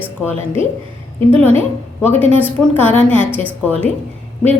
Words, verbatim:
చేసుకోవాలండి. ఇందులోనే ఒకటిన్నర స్పూన్ కారాన్ని యాడ్ చేసుకోవాలి. మీరు